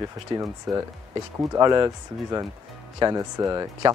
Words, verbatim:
Wir verstehen uns äh, echt gut alle, es ist wie so ein kleines äh,